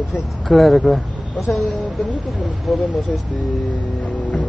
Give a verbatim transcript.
Claro, claro. O sea, también nosotros podemos este